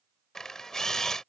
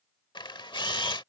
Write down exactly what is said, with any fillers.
(no speech)